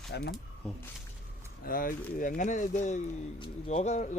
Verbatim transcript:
കാരണം എങ്ങനെ ഇത് രോഗ